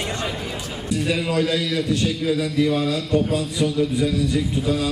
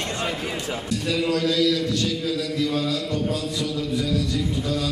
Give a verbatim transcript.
Sizlerin oylarıyla teşekkür eden divana toplantı sonunda düzenlenecek tutanan